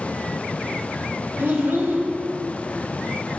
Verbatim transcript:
Terus terus